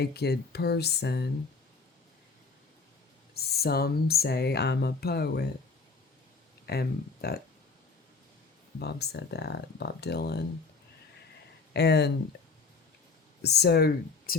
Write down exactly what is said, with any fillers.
naked person. Some say I'm a poet, and that Bob said that, Bob Dylan. And so to